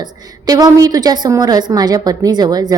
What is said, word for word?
तेव्हा मी तुझ्या समोरच माझ्या पत्नीजवळ